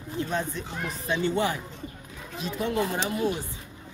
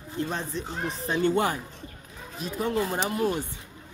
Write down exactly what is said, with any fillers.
ibaze umusani wayo yitwa ngo muramuzi